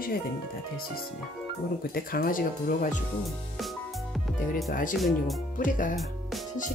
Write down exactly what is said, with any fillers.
하셔야 됩니다. 될 수 있으면. 이거는 그때 강아지가 물어가지고 근데 그래도 아직은 요 뿌리가